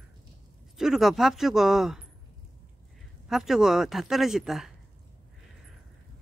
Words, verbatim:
쭈루가 밥 주고 밥 주고 다 떨어졌다.